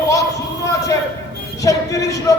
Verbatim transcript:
পদ শূন্য আছে, সেই তিরিশ লক্ষ